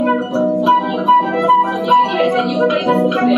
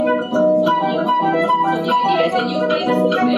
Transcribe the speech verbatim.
So you play this little bit.